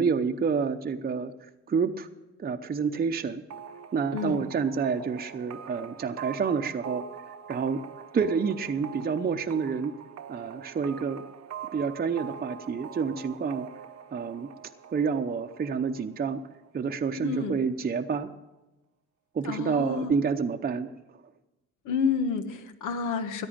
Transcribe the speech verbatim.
有一个这个 group 的 presentation， 那当我站在就是呃讲台上的时候，然后对着一群比较陌生的人呃说一个比较专业的话题，这种情况呃会让我非常的紧张，有的时候甚至会结巴，我不知道应该怎么办。嗯，啊，是